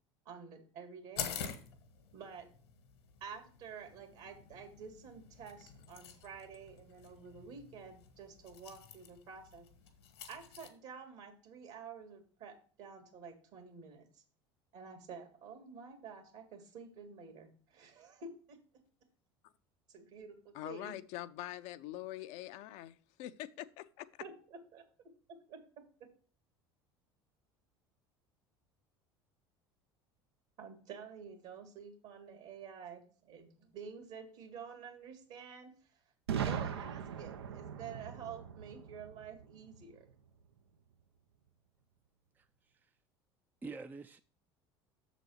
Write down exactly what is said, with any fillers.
on the every day. But after, like, I, I did some tests on Friday and then over the weekend just to walk through the process. I cut down my three hours of prep down to like twenty minutes. And I said, oh my gosh, I could sleep in later. It's a beautiful thing. All right, y'all buy that Lori A I. I'm telling you, don't sleep on the A I. It, things that you don't understand, don't ask it. It's gonna help make your life easier. Yeah, this